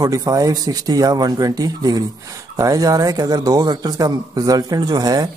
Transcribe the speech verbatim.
पैंतालीस, साठ या एक सौ बीस डिग्री। कहा जा रहा है कि अगर दो वेक्टर्स का रिजल्टेंट जो है